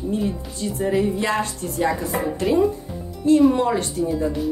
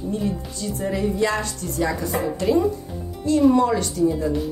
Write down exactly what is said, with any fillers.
мили дечица, ревящи всяка сутрин и молещи ни да не